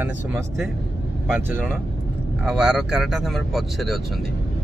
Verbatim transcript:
माने समस्ते पांच जण आ आर कारटा हमर पछरे अछंदी।